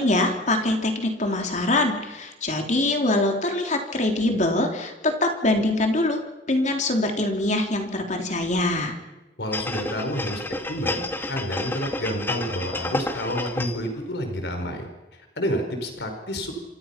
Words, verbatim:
ya pakai teknik pemasaran. Jadi walau terlihat kredibel, tetap bandingkan dulu dengan sumber ilmiah yang terpercaya. Walau sudah tahu harus dokumen, kadang tetap gampang terbawa arus kalau info itu tuh lagi ramai. Ada nggak tips praktis